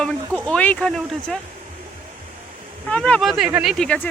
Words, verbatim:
ওইখানে উঠেছে, আমরা আপাতত এখানেই ঠিক আছে।